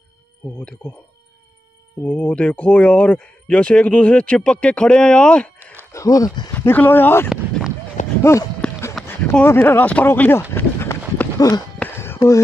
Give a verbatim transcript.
वो देखो, वो देखो यार, जैसे एक दूसरे से चिपक के खड़े हैं यार। निकलो यार, वो मेरा रास्ता रोक लिया।